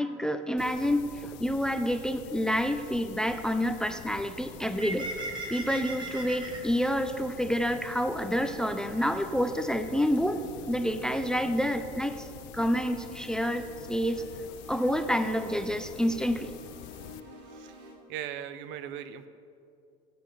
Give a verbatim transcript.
like uh, imagine you are getting live feedback on your personality every day. People used to wait years to figure out how others saw them. Now you post a selfie and boom, the data is right there. Likes, comments, shares, saves, a whole panel of judges instantly. Yeah, you made a very